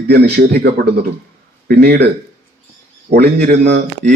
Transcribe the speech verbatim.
വിദ്യ നിഷേധിക്കപ്പെടുന്നതും പിന്നീട് ഒളിഞ്ഞിരുന്ന് ഈ